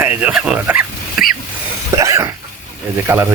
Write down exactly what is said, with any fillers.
এই যে এই যে কালার